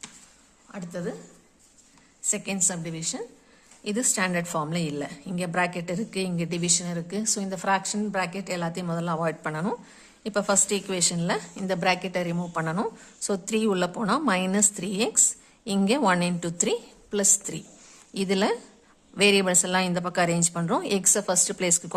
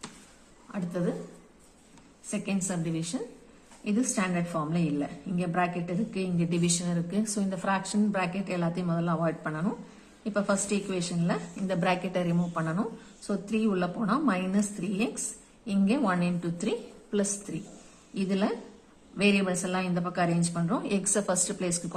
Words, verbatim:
அடுத்தது second subdivision. இது standard ஃபார்ம்ல இல்லை. இங்கே ப்ராக்கெட் இருக்கு, இங்கே டிவிஷன் இருக்கு. ஸோ இந்த ஃப்ராக்ஷன் ப்ராக்கெட் எல்லாத்தையும் முதல்ல அவாய்ட் பண்ணணும். இப்போ ஃபர்ஸ்ட் ஈக்குவேஷன்ல இந்த ப்ராக்கெட்டை ரிமூவ் பண்ணணும். ஸோ த்ரீ உள்ள போனால் மைனஸ் த்ரீ எக்ஸ், இங்கே one into three plus three. இதில் வேரியபிள்ஸ் எல்லாம் இந்த பக்கம் அரேஞ்ச் பண்ணுறோம். எக்ஸை ஃபர்ஸ்ட் பிளேஸ்க்கு